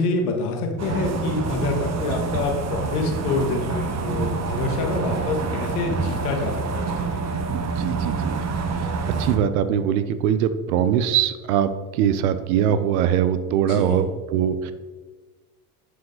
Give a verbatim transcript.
ये बता सकते हैं कि अगर आपका प्रोग्रेस को हमेशा को वापस कैसे जीता जा सकता है? जी जी जी अच्छी बात आपने बोली कि कोई जब प्रॉमिस आपके साथ किया हुआ है वो तोड़ा और वो